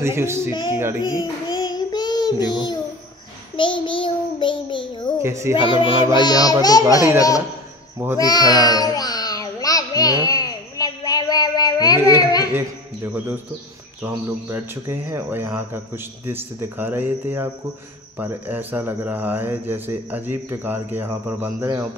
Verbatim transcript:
देखिए उस सीट की गाड़ी की, देखो कैसी हालत बना भाई। यहाँ पर तो गाड़ी रखना बहुत ही खराब है। एक, एक देखो दोस्तों, तो हम लोग बैठ चुके हैं और यहाँ का कुछ दृश्य दिखा रहे थे आपको, पर ऐसा लग रहा है जैसे अजीब प्रकार के यहाँ पर बंदर हैं।